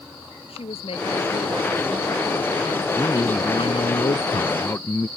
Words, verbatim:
She was making a out me.